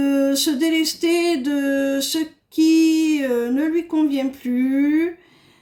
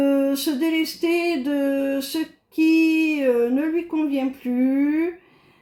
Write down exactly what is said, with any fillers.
euh, se délester de ce qui euh, ne lui convient plus,